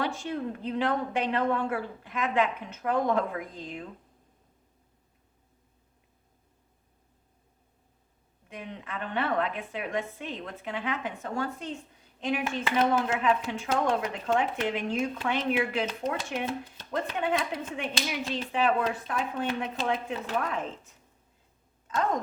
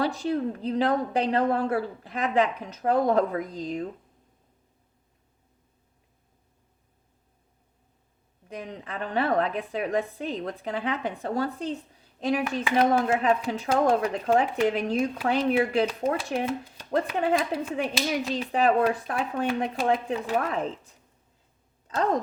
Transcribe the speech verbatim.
Once you, you know, they no longer have that control over you, then I don't know. I guess there, let's see what's going to happen. So once these energies no longer have control over the collective and you claim your good fortune, what's going to happen to the energies that were stifling the collective's light? Oh,